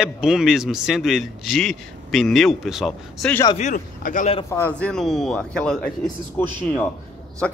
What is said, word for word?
é bom mesmo, sendo ele de pneu, pessoal. Vocês já viram a galera fazendo aquela, esses coxinhos, ó.